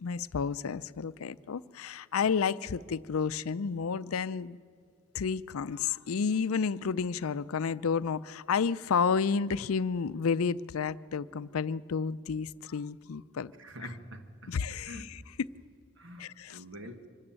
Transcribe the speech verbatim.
My spouse as well, kind of. I like Hrithik Roshan more than three cons, even including Shah Rukh Khan. I don't know. I find him very attractive comparing to these three people. Well,